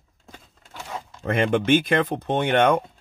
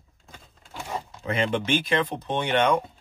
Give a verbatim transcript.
Right hand, but be careful pulling it out